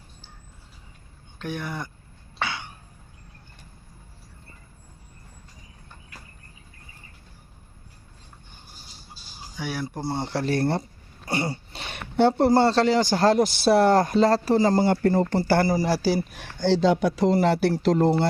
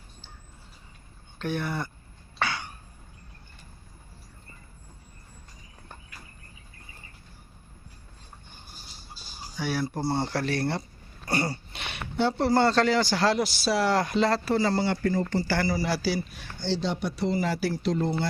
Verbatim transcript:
Kaya ayan po mga kalingap. Na po mga kalingap, sa halos sa uh, lahat po ng mga pinupuntahan natin ay dapat po nating tulungan.